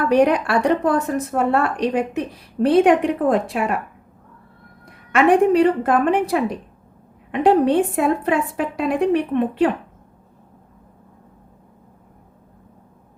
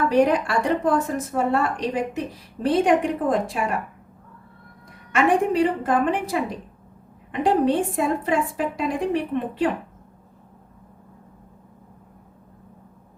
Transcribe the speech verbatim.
వేరే other persons వల్ల ఈ వ్యక్తి మీ దగ్గరికి వచ్చారా అనేది మీరు గమనించండి. అంటే మీ సెల్ఫ్ రెస్పెక్ట్ అనేది మీకు ముఖ్యం.